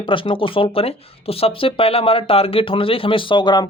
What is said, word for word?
प्रश्नों को सॉल्व करें तो सबसे पहला हमारा टारगेट होना चाहिए कि हमें सौ ग्राम